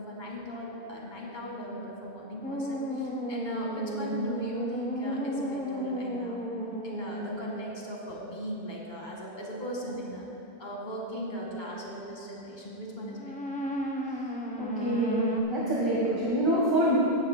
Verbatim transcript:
a night owl, a night owl or more of a morning person? And uh, which one do you think uh, is better in uh, in uh, the context of uh, being like uh, as a as a person in a, a working uh, class or in this generation? Which one is better? Okay, that's a great question. You know, for